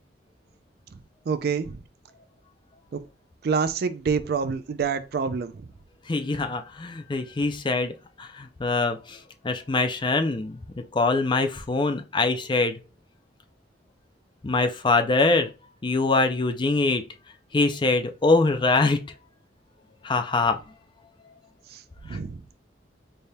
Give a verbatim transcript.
Okay, so classic day problem, dad problem. Yeah, he said, uh, as my son called my phone, I said, my father, you are using it. He said, oh, right. Haha.